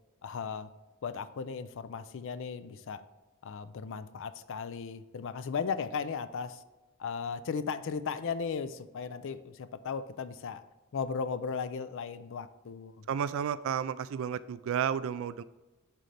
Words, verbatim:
eee, buat aku nih informasinya nih bisa, eee, bermanfaat sekali. Terima kasih banyak ya Kak ini atas, eee, cerita-ceritanya nih supaya nanti siapa tahu kita bisa ngobrol-ngobrol lagi lain waktu. Sama-sama Kak, makasih banget juga udah mau deng